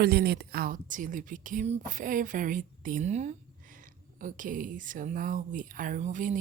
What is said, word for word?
rolling it out till it became very very thin. Okay, so now we are removing it.